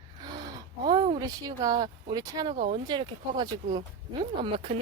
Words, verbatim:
어우, 우리 시우가, 우리 찬우가 언제 이렇게 커가지고, 응? 엄마 그네